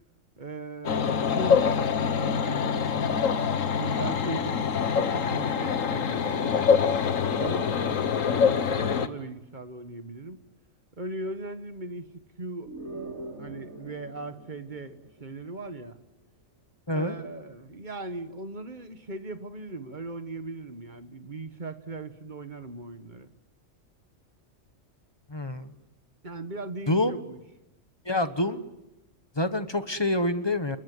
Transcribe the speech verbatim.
Öyle yönlendirmeli işte Q hani V A S D şeyleri var ya. Evet. E, yani onları şeyde yapabilirim, öyle oynayabilirim yani. Bilgisayar klavyesinde oynarım bu oyunları. Hmm. Yani biraz değişiyormuş. Ya Doom zaten çok şey oyun değil mi ya?